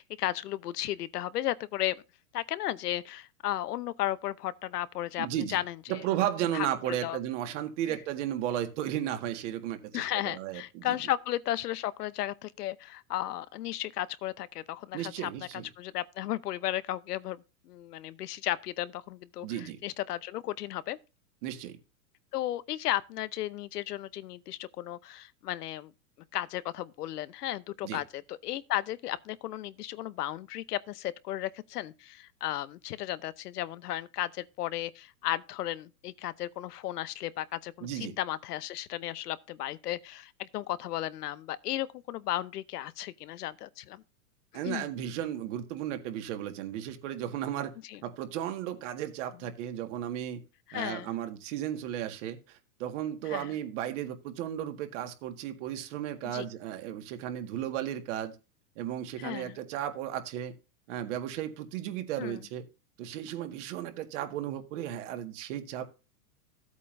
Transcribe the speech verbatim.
এই কাজগুলো বুঝিয়ে দিতে হবে যাতে করে থাকে না যে আ অন্য কারো উপর ভরটা না পড়ে যায়। জি, আপনি জি। জানেন যে একটা প্রভাব যেন ভাগ না করে পড়ে, একটা দেওয়া যেন অশান্তির হুম। একটা যেন বলয় তৈরি না হয় সেরকম একটা চেষ্টা হ্যাঁ, হ্যাঁ। করা হয় আরকি। জি, কারণ জি। সকলে তো আসলে সকলের জায়গা থেকে আ নিশ্চয়ই কাজ করে থাকে। তখন দেখা যাচ্ছে নিশ্চয়ই, আপনার নিশ্চয়ই। কাজগুলো যদি আপনি আবার পরিবারের কাউকে আবার উম মানে বেশি চাপিয়ে দেন তখন কিন্তু জি, জি। জিনিসটা তার জন্য কঠিন হবে। নিশ্চয়ই। তো এই যে আপনার যে নিজের জন্য যে নির্দিষ্ট কোনো মানে কাজের কথা বললেন, হ্যাঁ? দুই টো জি। কাজে। তো এই কাজে কি আপনি কোনো নির্দিষ্ট কোনো বাউন্ডারি কি আপনি সেট করে রেখেছেন? আম সেটা জানতে চাচ্ছি। যেমন ধরেন কাজের পরে আর ধরেন এই কাজের কোনো ফোন আসলে বা কাজের কোনো জি, জি। চিন্তা মাথায় আসলে সেটা নিয়ে আসলে আপনি বাড়িতে একদম কথা বলেন না বা এইরকম কোনো বাউন্ডারি কি আছে কিনা জানতে চাচ্ছিলাম? হ্যাঁ, না ভীষণ গুরুত্বপূর্ণ একটা বিষয় বলেছেন। বিশেষ করে যখন আমার জি। আ প্রচন্ড কাজের চাপ থাকে, যখন আমি অ্যা হ্যাঁ, আমার সিজন চলে আসে, তখন তো হ্যাঁ। আমি বাইরে প্রচন্ড রূপে কাজ করছি, পরিশ্রমের জি। কাজ, আ এব সেখানে ধুলোবালির কাজ এবং সেখানে হ্যাঁ। একটা চাপও আছে, অ্যা ব্যবসায়ী প্রতিযোগিতা হুম। রয়েছে। তো সেই সময় ভীষণ একটা চাপ অনুভব করি। হ্যাঁ, আর সেই চাপ